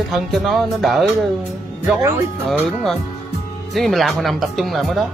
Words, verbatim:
thân cho nó nó đỡ rối. Ừ đúng rồi, nếu như mình làm hồi nằm tập trung làm cái đó.